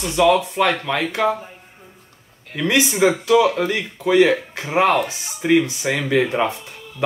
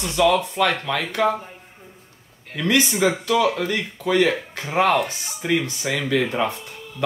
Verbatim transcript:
za ovog Flight Mike'a i mislim da je to lik koji je krao stream sa N B A drafta.